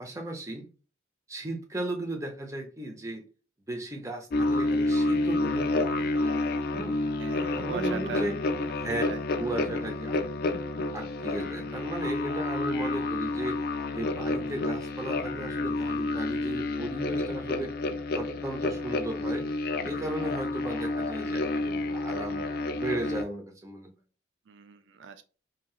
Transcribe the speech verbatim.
পাশাপাশি শীতকালেও কিন্তু দেখা যায় কি যে বেশি গাছ থাকলে এখানে শীতও কিন্তু কম। হ্যাঁ, তার মানে হলো কুয়াশাটা যে হ্যাঁ, কুয়াশাটাকে আ আটকিয়ে দেয়। তার মানে এটা আমি মনে করি যে এই বাড়িতে গাছপালা থাকলে আসলে বাড়ি বাড়ির যে পরিবেশটা আসলে অত্যন্ত সুন্দর হয়। এই কারণে হয়তোবা দেখা যায় যে একটা কিন্তু আরাম বেড়ে যায় আমার কাছে মনে হয়। হুম, আস